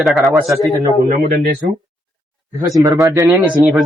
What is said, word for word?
Karaa WhatsApp fi namoota dandeessu. Bifa isin barbaadaniin isinii